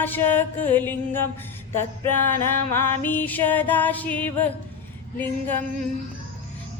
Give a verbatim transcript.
शकलिंगं तत्प्रणमामि सदाशिव लिंगम्